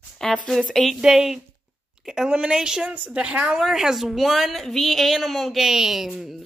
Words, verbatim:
After this eight-day eliminations, the Howler has won the Animal Games.